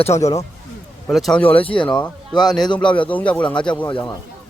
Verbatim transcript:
ချောင်းကျော်နော်ဘယ်လိုချောင်းကျော်လဲရှိရနော်သူကအနည်းဆုံးဘယ်လောက်ပြောသုံးချက်ပို့လားငါးချက်ပို့တော့ရမှာ